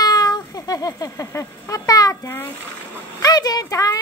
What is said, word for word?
About that, I didn't die.